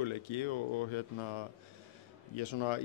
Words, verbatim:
leiki og, og hérna ég svona